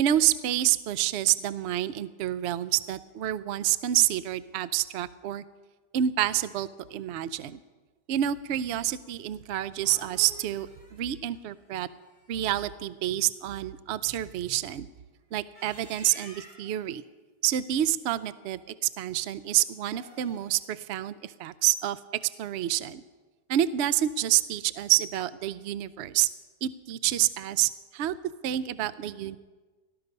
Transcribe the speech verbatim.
You know, space pushes the mind into realms that were once considered abstract or impossible to imagine. You know, curiosity encourages us to reinterpret reality based on observation, like evidence and the theory. So, this cognitive expansion is one of the most profound effects of exploration. And it doesn't just teach us about the universe, it teaches us how to think about the universe